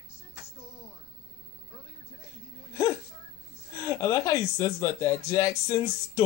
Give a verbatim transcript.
I like how he says about that. Jackson Storm.